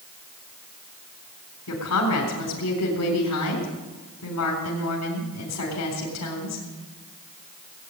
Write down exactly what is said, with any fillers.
"Your comrades must be a good way behind," remarked the Norman in sarcastic tones.